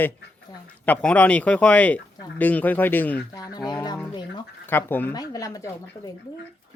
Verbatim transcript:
กับของเรานี่ค่อยๆดึงค่อยๆดึงจ้านั่นเวลามันเบ่งเนาะครับผมไหมเวลามันจะออกมันก็เบ่ง